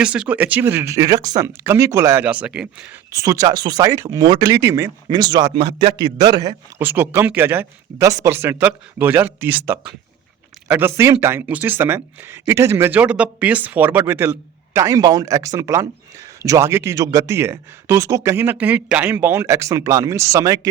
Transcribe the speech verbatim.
इस चीज़ को achieve reduction कमी को लाया जा सके, सुसाइड मोर्टेलिटी में मीन्स जो आत्महत्या की दर है उसको कम किया जाए दस परसेंट तक दो हज़ार तीस तक। एट द सेम टाइम उसी समय it has measured the pace forward with A time bound action plan, जो आगे की जो गति है तो उसको कहीं ना कहीं time bound action plan means समय के